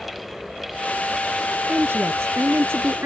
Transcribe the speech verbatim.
Und jetzt dienen Sie die